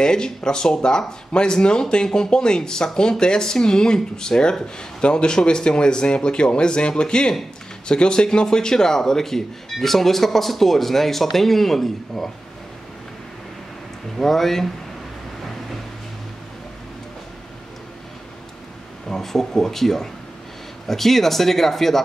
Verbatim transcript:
pede para soldar, mas não tem componentes. Acontece muito, certo? Então deixa eu ver se tem um exemplo aqui, ó. Um exemplo aqui, isso aqui eu sei que não foi tirado, olha aqui. Aqui são dois capacitores, né? E só tem um ali, ó. Vai. Ó, focou aqui, ó. Aqui na serigrafia da